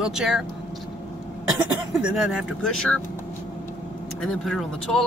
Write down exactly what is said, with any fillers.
wheelchair, then I'd have to push her and then put her on the toilet.